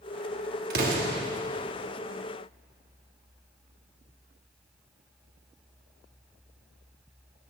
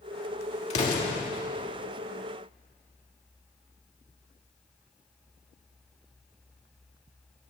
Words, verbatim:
(no speech)